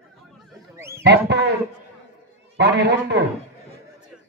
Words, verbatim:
satu dari Rundu.